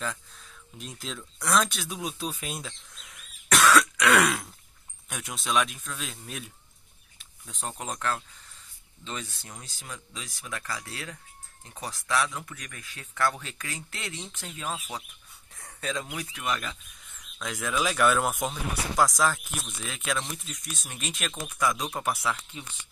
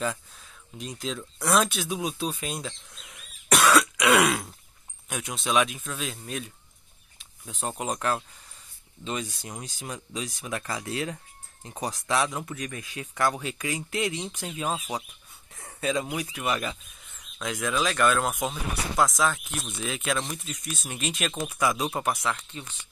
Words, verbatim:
tá? O dia inteiro. Antes do Bluetooth ainda, eu tinha um celular de infravermelho. O pessoal colocava dois assim, um em cima, dois em cima da cadeira, encostado, não podia mexer, ficava o recreio inteirinho pra você enviar uma foto. Era muito devagar, mas era legal, era uma forma de você passar arquivos, e que era muito difícil, ninguém tinha computador para passar arquivos.